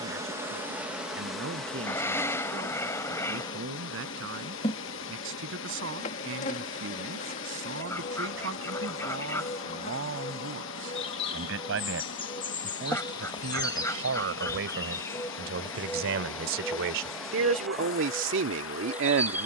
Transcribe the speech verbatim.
and no king's head. They hold that time next to the salt, and in a few minutes sawed the tree trunk into broad, long boards. And bit by bit, he forced the fear and horror away from him until he could examine his situation. Fears were only seemingly and